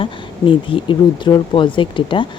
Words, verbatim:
নিধি রুদ্রর project এটা।